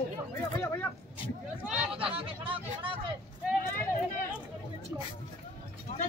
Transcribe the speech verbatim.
भैया भैया भैया खड़ा होके खड़ा होके